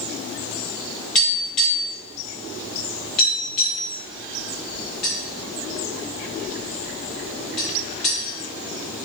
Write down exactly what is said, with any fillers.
(no speech)